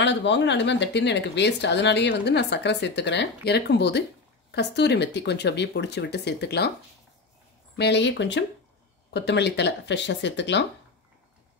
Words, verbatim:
ஆனால் அது வாங்கினாலுமே அந்த டின் எனக்கு வேஸ்ட், அதனாலேயே வந்து நான் சர்க்கரை சேர்த்துக்கிறேன். இறக்கும்போது கஸ்தூரி மெத்தி கொஞ்சம் அப்படியே பொடிச்சு விட்டு சேர்த்துக்கலாம். மேலேயே கொஞ்சம் கொத்தமல்லி தலை ஃப்ரெஷ்ஷாக சேர்த்துக்கலாம்.